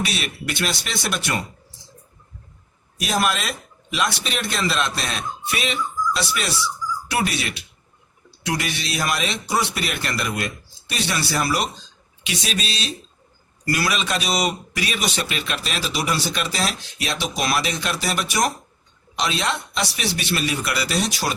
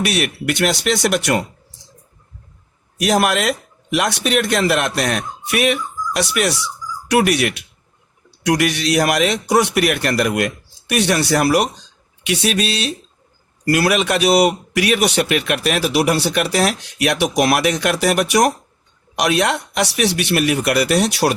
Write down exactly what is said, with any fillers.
Digit, बीच में space है बच्चों, ये हमारे लास्ट पीरियड के अंदर आते हैं। फिर space two digit, two digit ये हमारे क्रॉस पीरियड के अंदर हुए। तो इस ढंग से हम लोग किसी भी न्यूमरल का जो पीरियड को सेपरेट करते हैं तो दो ढंग से करते हैं, या तो कॉमा देकर करते हैं बच्चों, और या स्पेस बीच में लीव कर देते हैं, छोड़